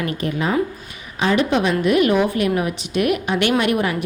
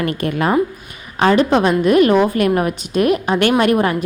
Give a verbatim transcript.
பண்ணிக்கலாம். அடுப்பை வந்து லோ ஃப்ளேமில் வச்சுட்டு அதே மாதிரி ஒரு அஞ்சு